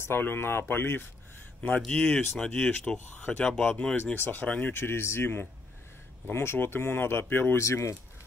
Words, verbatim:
Ставлю на полив. Надеюсь, надеюсь, что хотя бы одно из них сохраню через зиму. Потому что вот ему надо первую зиму